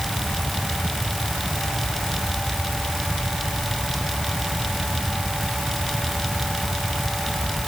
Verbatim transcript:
(no speech)